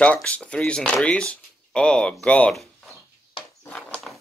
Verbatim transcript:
Ducks, threes and threes. Oh, God.